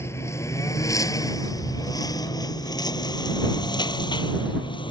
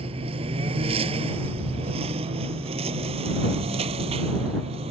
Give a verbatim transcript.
(no speech)